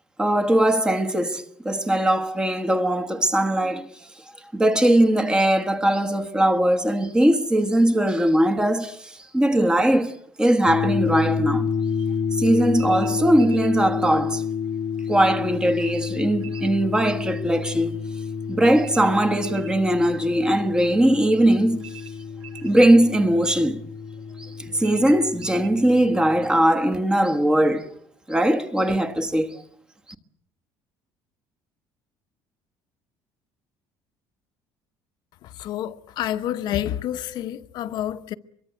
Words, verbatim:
uh, to our senses: the smell of rain, the warmth of sunlight, the chill in the air, the colors of flowers, and these seasons will remind us that life is happening right now. Seasons also influence our thoughts. Quiet winter days in- invite reflection. Bright summer days will bring energy, and rainy evenings brings emotion. Seasons gently guide our inner world, right? What do you have to say? So I would like to say about this.